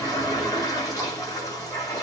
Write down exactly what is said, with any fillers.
(no speech)